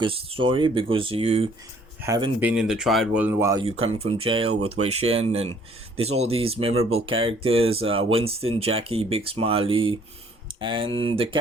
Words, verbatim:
story, because you haven't been in the Triad world while you're coming from jail with Wei Shen, and there's all these memorable characters, uh, Winston, Jackie, Big Smiley, and the